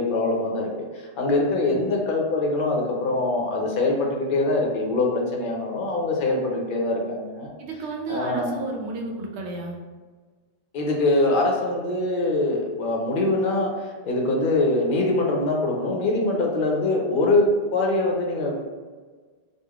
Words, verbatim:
ப்ராப்ளமா தான் இருக்கு. அங்க இருக்கிற எந்த கல்குவலைகளும் அதுக்கப்புறம் அது செயல்பட்டுக்கிட்டே தான் இருக்கு. இவ்ளோ பிரச்சனையானாலும் அவங்க செயல்பட்டுக்கிட்டே தான் இருக்காங்க. இதுக்கு வந்து ஆ அரசு ஒரு முடிவு குடுக்கலையா? இதுக்கு அரசு வந்து அ முடிவுனா, இதுக்கு வந்து நீதிமன்றம் தான் குடுக்கணும். நீதிமன்றத்துல இருந்து ஒரு குவாரிய வந்து நீங்க